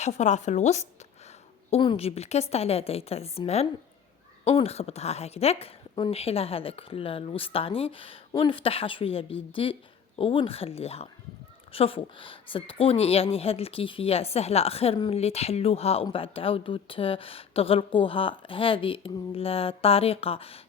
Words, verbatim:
حفرة في الوسط، ونجيب الكاس تاع لاتاي تاع الزمان ونخبطها هكذاك، ونحي لها هذاك الوسطاني ونفتحها شويه بيدي ونخليها. شوفوا صدقوني يعني هذه الكيفيه سهله، خير من اللي تحلوها ومن بعد تعاودوا تغلقوها. هذه الطريقه